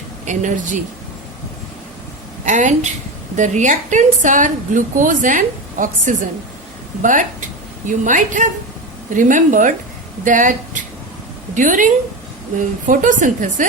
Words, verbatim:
energy. And the reactants are glucose and oxygen. But you might have remembered that during uh, photosynthesis,